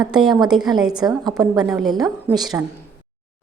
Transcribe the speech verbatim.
आता यामध्ये घालायचं आपण बनवलेलं मिश्रण।